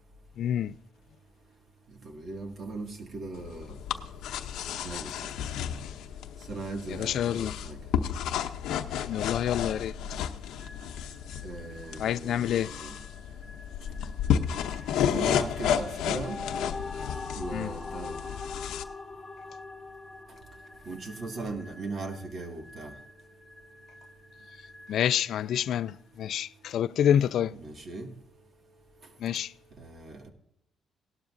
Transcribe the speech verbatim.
امم. طب ايه تعالى نفصل كده بحاجة. بس انا عايز يا باشا يلا. اقول لك حاجة. والله يلا يا ريت. عايز آه، نعمل ايه؟ نلعب كده أسئلة امم. وبتاع، ونشوف مثلا مين هيعرف يجاوب وبتاع. ماشي، ما عنديش مانع. ماشي، طب ابتدي انت طيب. ماشي. ماشي. آه،